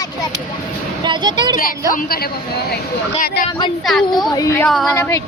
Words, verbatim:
Platform कडे बघा. आता आम्ही जातो आणि तुम्हाला भेट